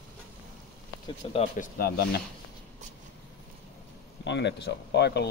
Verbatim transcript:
Sitten tää pistetään tänne magneettisalko paikalle.